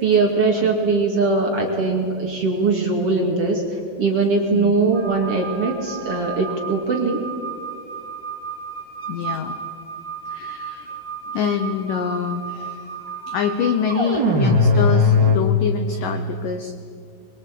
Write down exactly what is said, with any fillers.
Peer pressure plays a, I think, a huge role in this, even if no one admits uh, it openly. Yeah. And uh, I feel many youngsters don't even start because